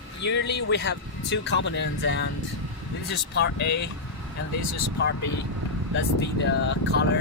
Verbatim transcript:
Usually we have two components, and this is part A and this is part B. Let's see the color.